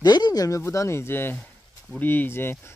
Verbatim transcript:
내린 열매보다는 이제 우리 이제